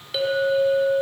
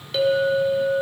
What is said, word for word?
(no speech)